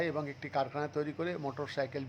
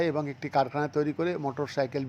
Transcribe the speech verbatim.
এবং একটি কারখানা তৈরি করে মোটরসাইকেল